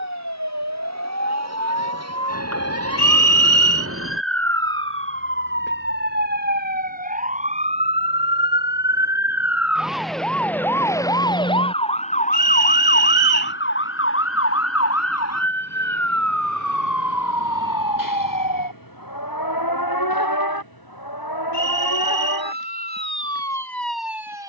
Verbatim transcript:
(no speech)